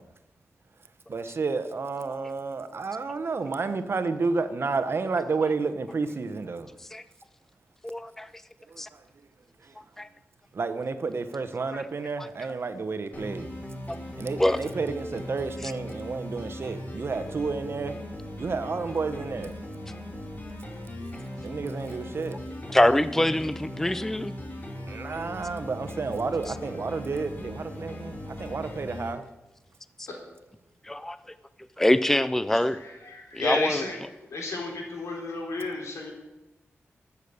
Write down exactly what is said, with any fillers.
But shit, uh, I don't know. Miami probably do got. Nah, I ain't like the way they looked in preseason though. Like when they put their first lineup in there, I ain't like the way they played. And they they played against the third string and wasn't doing shit. You had Tua in there. You had all them boys in there. Them niggas ain't do shit. Tyreek played in the preseason? Nah, but I'm saying Waddle. I think Waddle did. Did Waddle play again? I think Waddle played a high. H M was hurt. Yeah, they, said, they said we could do work over there. They said